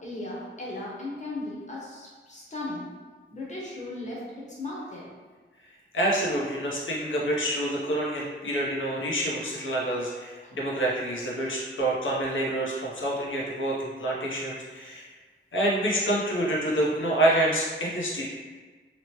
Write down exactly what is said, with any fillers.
Ilya, Ella, and Candy are s- stunning. British rule left its mark there. Absolutely. You know, speaking of British rule, the colonial period, you know, reshaped Sri Lanka's demographies. The British brought Tamil laborers from South India to work in plantations, and which contributed to the you know, island's ethnicity.